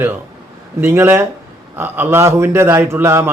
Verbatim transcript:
നിങ്ങളെ അള്ളാഹുവിൻ്റെതായിട്ടുള്ള